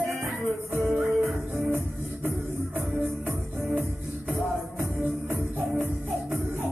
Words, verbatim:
(no speech)